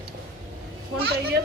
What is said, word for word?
ফোনটা ইয়ে